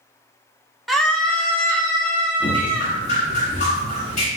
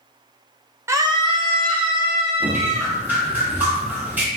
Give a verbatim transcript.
(no speech)